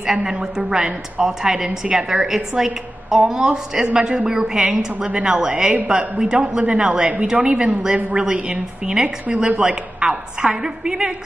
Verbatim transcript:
and then with the rent all tied in together, it's like almost as much as we were paying to live in L A, but we don't live in L A. We don't even live really in Phoenix. We live like outside of Phoenix.